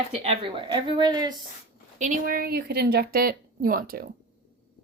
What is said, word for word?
Inject it everywhere. Everywhere there's, anywhere you could inject it, you want to.